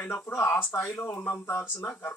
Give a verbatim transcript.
అయినప్పుడు ఆ స్థాయిలో ఉండాల్సిన